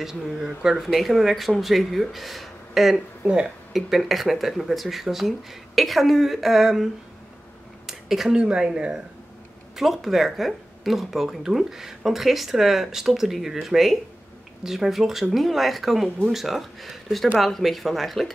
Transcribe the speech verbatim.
Het is nu kwart over negen, mijn werk stond om zeven uur. En nou ja, ik ben echt net uit mijn bed zoals je kan zien. Ik ga nu, um, ik ga nu mijn uh, vlog bewerken. Nog een poging doen. Want gisteren stopte die er dus mee. Dus mijn vlog is ook niet online gekomen op woensdag. Dus daar baal ik een beetje van eigenlijk.